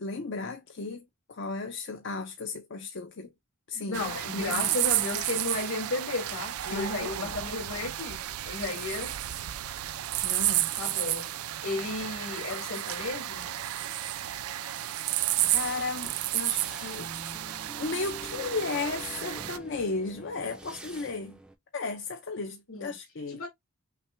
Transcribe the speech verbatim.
lembrar aqui qual é o estilo. Ah, acho que eu sei qual é o estilo que ele... Sim. Não, graças a Deus que ele não é de M P B, tá? Eu já ia botar meu banho aqui. Eu já ia... Não. Tá bom. Ele é do sertanejo? Cara, eu acho que... meio que é sertanejo. É, posso dizer. É, sertanejo. Hum. Acho que... Tipo,